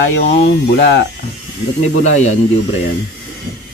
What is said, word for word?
Yung bula. Ba't may bula yan? Hindi ubra yan.